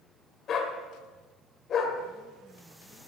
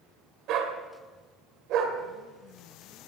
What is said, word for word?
(no speech)